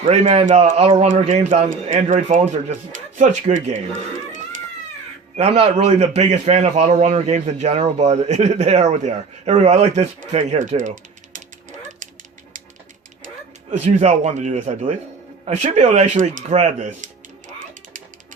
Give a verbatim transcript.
Rayman uh, Auto Runner games on Android phones are just such good games. And I'm not really the biggest fan of Auto Runner games in general, but they are what they are. Here we go. I like this thing here, too. Let's use L one to do this, I believe. I should be able to actually grab this.